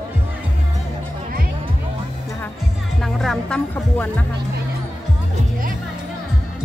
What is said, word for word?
นะคะนางรำตั้มขบวนนะคะ